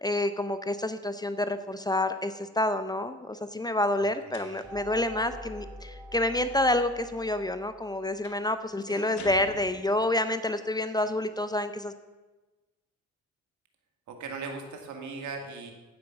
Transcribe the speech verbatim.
eh, como que esta situación de reforzar ese estado, ¿no? O sea, sí me va a doler, pero me me duele más que mi que me mienta de algo que es muy obvio, ¿no? Como decirme: "No, pues el cielo es verde", y yo obviamente lo estoy viendo azul y todos saben que esas O que no le gusta a su amiga y